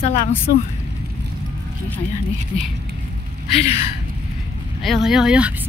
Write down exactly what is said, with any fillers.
Bisa langsung. Nih, ayo nih, nih. Aduh. Ayo, ayo, ayo.